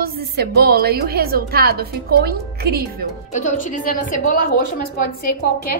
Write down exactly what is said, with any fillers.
de cebola e o resultado ficou incrível. Eu tô utilizando a cebola roxa, mas pode ser qualquer